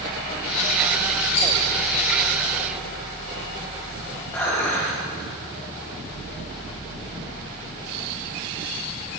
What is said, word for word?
(no speech)